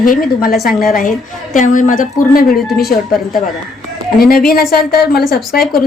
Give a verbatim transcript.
हे मी तुम्हाला सांगणार आहे, त्यामुळे माझा पूर्ण व्हिडिओ तुम्ही शेवटपर्यंत बघा आणि नवीन असाल तर मला सबस्क्राइब करून